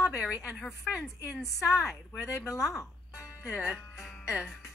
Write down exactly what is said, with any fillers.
Strawberry and her friends inside where they belong. Uh, uh.